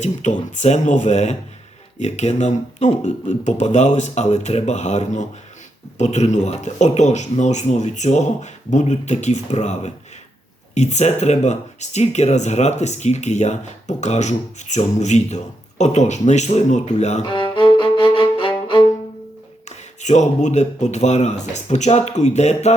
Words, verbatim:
Тімтон – це нове, яке нам ну, попадалось, але треба гарно потренувати. Отож, на основі цього будуть такі вправи. І це треба стільки раз грати, скільки я покажу в цьому відео. Отож, знайшли ноту ля. Всього буде по два рази. Спочатку йде так.